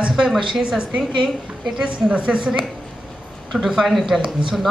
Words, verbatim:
Classify machines as thinking, it is necessary to define intelligence. So now